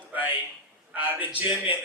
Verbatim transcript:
by uh, the chairman.